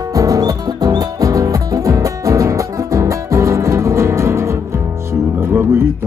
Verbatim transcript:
Si una guaguita